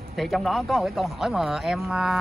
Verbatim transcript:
Thì trong đó có một cái câu hỏi mà em